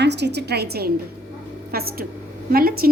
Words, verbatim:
Stitch try చేయండి first. మళ్ళీ చిన్న